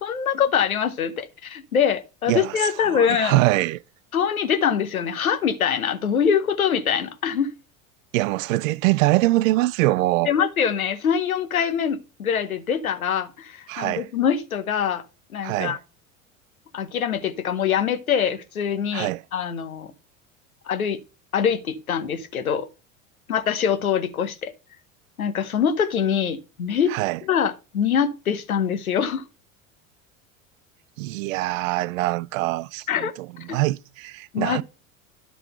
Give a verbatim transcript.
そんなことありますって。で、いや、私は多そう、分、はい。顔に出たんですよね。はみたいな。どういうことみたいな。いや、もうそれ絶対誰でも出ますよ、出もますよね。さん、よんかいめぐらいで出たら、う。なんかはい。その人が、なんはい。か、諦めてっていうか、もうやめて、普通に、はい。あの、歩い、歩いて行ったんですけど、私を通り越して。なんかその時に、めっちはい。ゃニヤってしたんですよ。いやー、なんか、それと、うまい。ま、なん